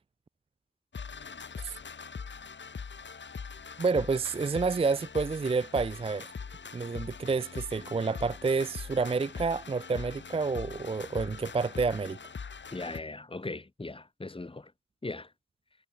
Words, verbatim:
Bueno, pues es una ciudad, si puedes decir el país, a ver, ¿desde dónde crees que esté? ¿Como en la parte de Suramérica, Norteamérica o, o- o en qué parte de América? Ya, ya, ya. Ok, ya. Eso es mejor. Ya.